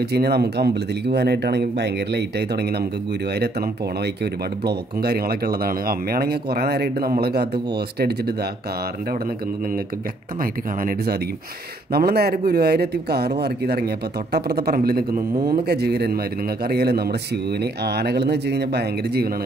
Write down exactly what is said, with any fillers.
വെച്ച് കഴിഞ്ഞാൽ നമുക്ക് അമ്പലത്തിലേക്ക് പോകാനായിട്ടാണെങ്കിൽ ഭയങ്കര ലേറ്റായി തുടങ്ങി. നമുക്ക് ഗുരുവായൂർ എത്തണം, പോണ വഴിക്ക് ഒരുപാട് ബ്ലോക്കും കാര്യങ്ങളൊക്കെ ഉള്ളതാണ്. അമ്മയാണെങ്കിൽ കുറേ നേരമായിട്ട് നമ്മളെ കാത്ത് പോസ്റ്റ് അടിച്ചിട്ട് ഇതാ കാറിൻ്റെ അവിടെ നിൽക്കുന്നത് നിങ്ങൾക്ക് വ്യക്തമായിട്ട് കാണാനായിട്ട് സാധിക്കും. നമ്മൾ നേരെ ഗുരുവായൂർ എത്തി കാറ് പാർക്ക് ചെയ്ത് ഇറങ്ങിയപ്പോൾ തൊട്ടപ്പുറത്തെ പറമ്പിൽ നിൽക്കുന്നു മൂന്ന് ഗജവീരന്മാർ. നിങ്ങൾക്കറിയാലോ നമ്മുടെ ശിവന് ആനകൾ എന്ന് വെച്ച് കഴിഞ്ഞാൽ ഭയങ്കര ജീവനാണ്.